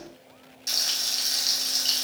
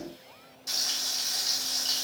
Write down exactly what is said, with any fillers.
(no speech)